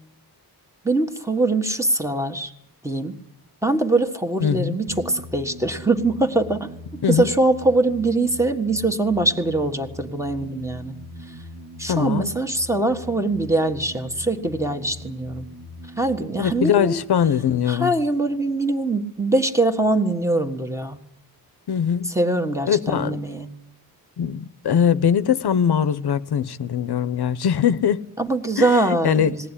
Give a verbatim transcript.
Benim favorim şu sıralar diyeyim. Ben de böyle Hı hı. favorilerimi çok sık değiştiriyorum bu arada. Hı Mesela hı. şu an favorim biri ise bir süre sonra başka biri olacaktır. Buna eminim yani. Şu an Tamam. mesela şu sıralar favorim Billie Eilish ya. Sürekli Billie Eilish dinliyorum. Her gün yani Evet, Billie minimum Eilish'i ben de her dinliyorum. gün böyle bir minimum beş kere falan dinliyorumdur ya. Hı hı. Seviyorum Evet, gerçekten ben dinlemeyi. e, beni de sen maruz bıraktığın için dinliyorum gerçi. Ama güzel Yani müzik.